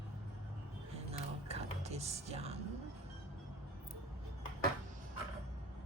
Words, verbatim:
Now cut this yarn.